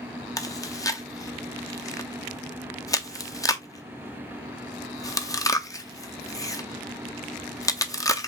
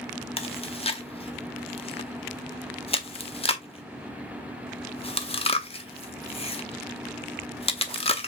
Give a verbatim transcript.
(no speech)